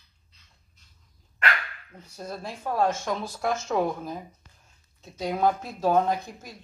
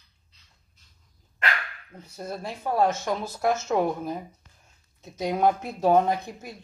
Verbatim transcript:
Não precisa nem falar, chama os cachorros, né? Que tem uma pidona que pediu.